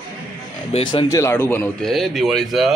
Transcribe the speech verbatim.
बेसनचे लाडू बनवते दिवाळीचा